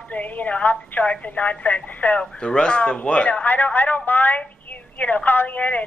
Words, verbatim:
you know, off the charts and nonsense. So the rest um, of what? You know, I don't, I don't mind you, you know, calling in and